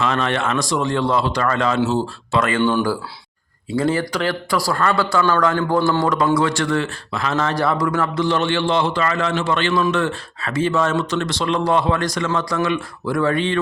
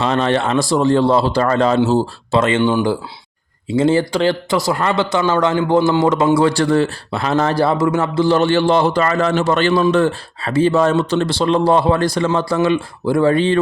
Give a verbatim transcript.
മഹാനായ അനസ് റളിയല്ലാഹു തആല അൻഹു പറയുന്നുണ്ട്. ഇങ്ങനെ എത്ര എത്ര സ്വഹാബത്താണ് അവിടെ അനുഭവം നമ്മോട് പങ്കുവച്ചത്. മഹാനായ ജാബിർ ബിൻ അബ്ദുല്ല റളിയല്ലാഹു തആല അൻഹു പറയുന്നുണ്ട്, ഹബീബായ മുത്തുനബി സ്വല്ലല്ലാഹു അലൈഹി വസല്ലമ തങ്ങൾ ഒരു വഴിയിൽ